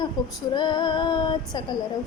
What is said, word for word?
खूबसूरत सा कलर है।